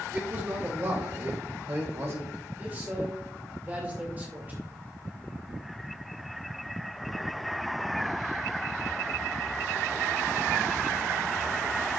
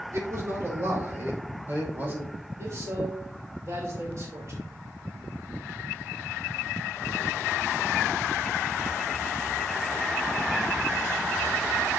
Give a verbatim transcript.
It was not a lot. It, it wasn't. If so, that is their misfortune.